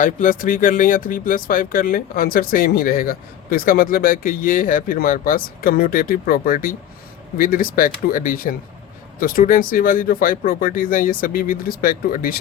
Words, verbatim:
Five plus three कर लें या थ्री प्लस फाइव कर लें, आंसर सेम ही रहेगा। तो इसका मतलब है कि ये है फिर हमारे पास commutative property with respect to addition. तो स्टूडेंट्स ये वाली जो फाइव प्रॉपर्टीज़ हैं ये सभी विद रिस्पेक्ट टू एडिशन